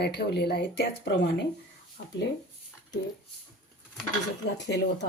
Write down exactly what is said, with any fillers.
ठेवलेला आहे त्याचप्रमाणे आपले ते भिजत घातलेलं होतं